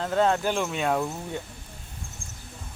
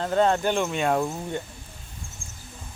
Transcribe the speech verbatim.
အဲ့ဒါတက်လို့မရဘူးတဲ့